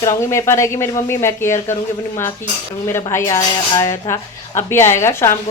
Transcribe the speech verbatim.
कराऊंगी। मेरे पास रहेगी मेरी मम्मी, मैं केयर करूंगी अपनी माँ की। मेरा भाई आया आया था, अब भी आएगा शाम को।